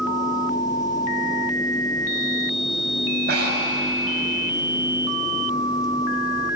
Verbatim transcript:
(no speech)